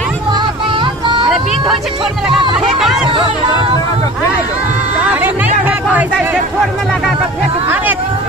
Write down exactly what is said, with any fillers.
अरे बीत होय छै छोर में लगा के अरे नहीं छोर में लगा के फेंक। अरे